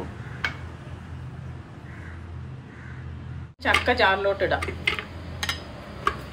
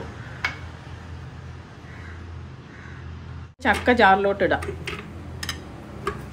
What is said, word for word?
ചക്ക ചാറിലോട്ട് ഇടാം.